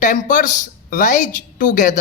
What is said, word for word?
tempers rise together.